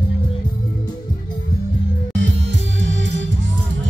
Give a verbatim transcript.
(no speech)